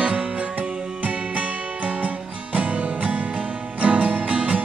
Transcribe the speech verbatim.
(no speech)